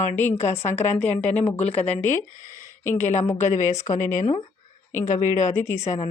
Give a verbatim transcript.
అండి ఇంకా సంక్రాంతి అంటేనే ముగ్గులు కదండి. ఇంక ఇలా ముగ్గది వేసుకొని నేను ఇంకా వీడియో అది తీసాను.